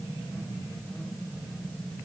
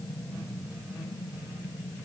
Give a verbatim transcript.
(no speech)